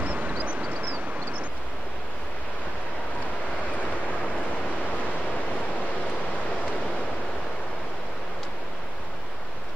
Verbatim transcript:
(no speech)